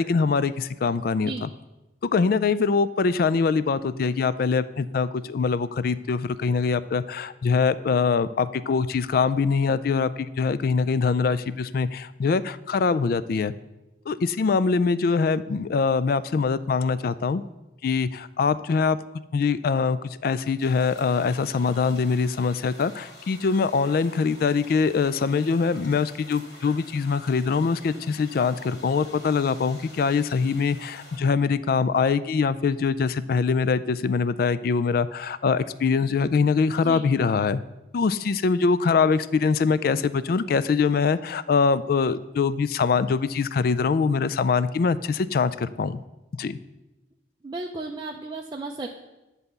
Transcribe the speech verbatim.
लेकिन हमारे किसी काम का नहीं होता। जी, तो कहीं न कहीं फिर वो परेशानी वाली बात होती है कि आप पहले इतना कुछ मतलब वो खरीदते हो, फिर कहीं न कहीं आपका जो है अ, आपके को वो चीज़ काम भी नहीं आती और आपकी जो है कहीं न कहीं धनराशि भी उसमें जो है खराब हो जाती है। तो इसी मामले में जो है अ, मैं आपसे मदद माँगना चाहता हूँ कि आप जो है आप कुछ मुझे अ, कुछ ऐसी जो है अ, ऐसा समाधान दें मेरी इस समस्या का कि जो मैं ऑनलाइन खरीदारी के अ, समय जो है मैं उसकी जो जो भी चीज़ मैं खरीद रहा हूँ मैं उसकी अच्छे से जाँच कर पाऊँ और पता लगा पाऊँ कि क्या ये सही में जो है मेरे काम आएगी या फिर जो जैसे पहले मेरा जैसे मैंने बताया कि वो मेरा अ, एक्सपीरियंस जो है कहीं न कहीं ख़राब ही जी, रहा है। तो उस चीज़ से जो वो ख़राब एक्सपीरियंस से मैं कैसे बचूँ और कैसे जो मैं अ, ब जो भी सामान जो भी चीज़ खरीद रहा हूँ वो मेरे सामान की मैं अच्छे से जाँच कर पाऊँ? जी। बिल्कुल मैं आपकी बात समझ सक